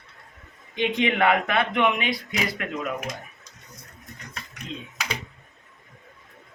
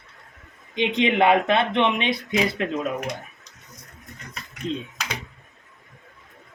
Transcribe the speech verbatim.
एक ये लाल तार जो हमने इस फेस पे जोड़ा हुआ है, ये